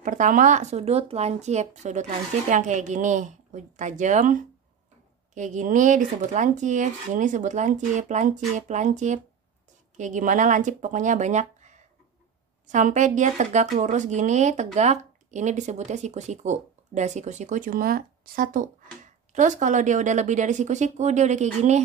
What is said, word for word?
Pertama sudut lancip. Sudut lancip yang kayak gini, tajam. Kayak gini disebut lancip, gini disebut lancip, lancip, lancip. Kayak gimana lancip, pokoknya banyak. Sampai dia tegak lurus gini, tegak. Ini disebutnya siku-siku. Udah siku-siku cuma satu. Terus kalau dia udah lebih dari siku-siku, dia udah kayak gini,